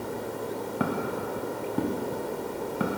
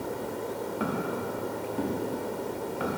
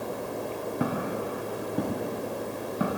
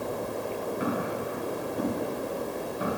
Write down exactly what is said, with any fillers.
(no speech)